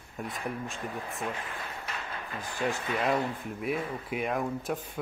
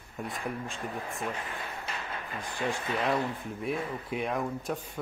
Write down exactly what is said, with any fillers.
غادي تحل المشكل ديال التصوير. الدجاج كيعاون في البيع وكيعاون حتى في